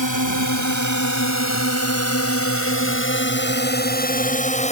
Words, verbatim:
(no speech)